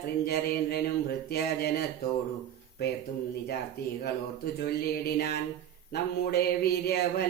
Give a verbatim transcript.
ശൃംജരേന്ദ്രനും ഭൃത്യജനത്തോടു പേർത്തും നിജാർത്തികളോർത്തു ചൊല്ലിടിനാൻ. നമ്മുടെ വീര്യവൻ